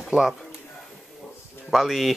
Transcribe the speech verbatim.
Plop. Bali.